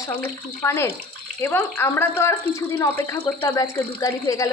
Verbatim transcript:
সঙ্গে তুফানের, এবং আমরা তো আর কিছুদিন অপেক্ষা করতে হবে, আজকে দু তারিখ হয়ে গেল